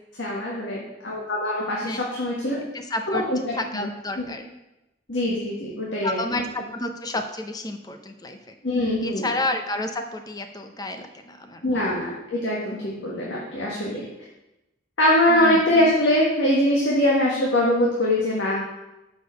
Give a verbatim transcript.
হচ্ছে আমার মানে আমার বাবা আমার পাশে সবসময় ছিল। একটা সাপোর্ট থাকা দরকার। জি, জি, জি, ওটাই আরকি। বাবা-মার সাপোর্ট হচ্ছে সবচেয়ে বেশি ইম্পোর্টেন্ট লাইফ এ। হুম, হুম। এছাড়া আর কারো সাপোর্টই এত গায়ে লাগে না আমার না, মনে হয়। না, এটা একদম ঠিক বললেন আপনি আসলেই। আমার হুম। অনেকটাই আসলে এই জিনিসটা দিয়ে আমি আসলে গর্ববোধ করি যে না